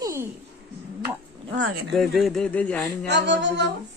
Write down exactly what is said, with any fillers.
ദേ ദേ ദേ ഞാനും ഞാൻ